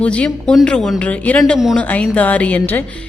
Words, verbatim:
பூஜ்ஜியம் ஒன்று ஒன்று இரண்டு மூணு ஐந்து ஆறு என்ற